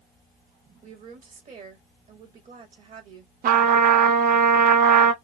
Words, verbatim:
We have room to spare, and would be glad to have you.